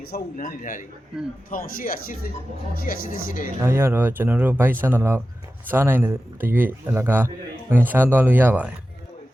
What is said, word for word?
ဆောက်ဦးလမ်းနေထားတယ်။อืมone thousand eight hundred eighty one thousand eight hundred eighty-eightတယ်။ဒါရတော့ကျွန်တော်တို့ဘိုက်ဆန်းတော့စားနိုင်တဲ့ရွေ့အလကားဝင်စားသွားလို့ရပါတယ်။